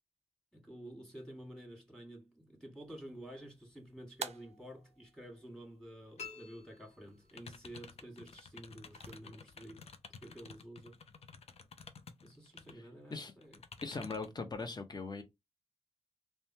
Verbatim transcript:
É que o, o C tem uma maneira estranha. de- Tipo, outras linguagens, tu simplesmente escreves import e escreves o nome da, da biblioteca à frente. Em C, tu tens estes símbolos que eu nem percebi porque é que eles usam. Essa sugestão grande era Isso, esta. isso é algo que te aparece, é o que eu vejo.